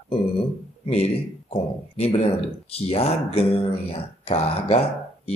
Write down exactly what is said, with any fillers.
um, ele come. Lembrando que a ganha carga